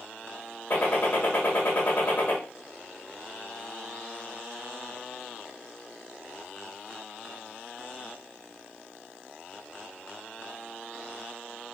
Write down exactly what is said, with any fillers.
(no speech)